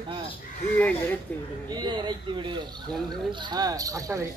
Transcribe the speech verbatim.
கீழே இறைத்து விடு கீழே இறைத்து விடு என்று கட்டளை